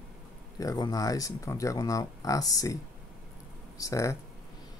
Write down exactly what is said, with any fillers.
diagonais, então diagonal A C, certo?